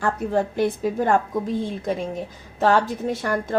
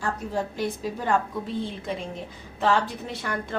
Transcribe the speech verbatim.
आपके work place पे भी और आपको भी हील करेंगे। तो आप जितने शांत